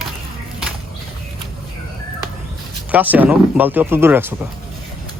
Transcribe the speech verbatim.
কাছে আনো, বালতি অত দূরে রাখছো কা?